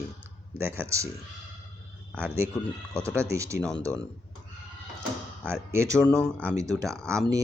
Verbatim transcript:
দেখাচ্ছি। আর দেখুন কতটা দৃষ্টিনন্দন। আর এর জন্য আমি দুটো আম নিয়ে